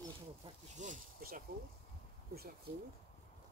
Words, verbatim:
Let's have a practice run. Push that forward. Push that forward.